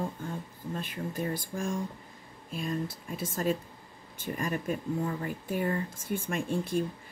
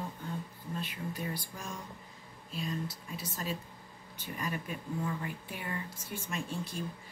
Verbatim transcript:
of the mushroom there as well. And I decided to add a bit more right there. Excuse my inky